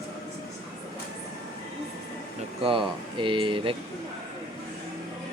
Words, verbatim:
แล้วก็ A เล็ก